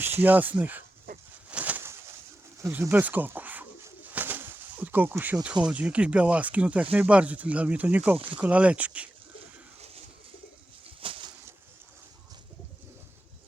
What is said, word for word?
jasnych. Także bez koków. Od koków się odchodzi. Jakieś białaski, no to jak najbardziej. To dla mnie to nie kok, tylko laleczki.